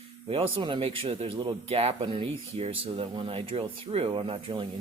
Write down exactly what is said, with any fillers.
We also want to make sure that there's a little gap underneath here so that when I drill through, I'm not drilling in